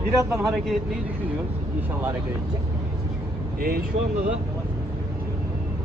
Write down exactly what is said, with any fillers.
Birazdan hareket etmeyi düşünüyoruz. İnşallah hareket edecek. Ee, şu anda da